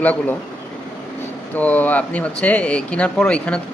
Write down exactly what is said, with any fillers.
গুলো। তো আপনি হচ্ছে কেনার পর এখানে